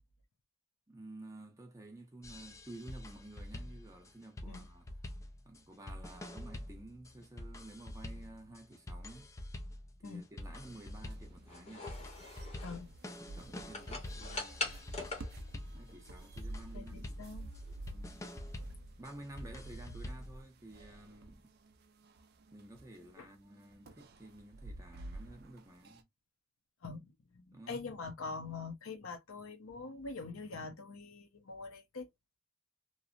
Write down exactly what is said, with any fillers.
Ừm, ờ, tôi thấy như thu n- tùy thu nhập của mọi người nhé, như kiểu là thu nhập của Ừ. ờ, của bà là lúc nãy tính sơ sơ, nếu mà vay ờ, hai tỷ sáu nhé Ừ. thì tiền lãi là mười ba triệu một tháng này. Ừ. Cộng với tiền gốc là hai tỷ sáu chia cho ba mươi, Vậy thì sao? ba mươi năm đấy là thời gian tối đa thôi, thì ờ, mình có thể là thích thì mình có thể trả ngắn hơn cũng được mà, Ừ. đúng Ê, không? nhưng mà còn ờ, khi mà tôi muốn, ví dụ như giờ tôi mua đi cái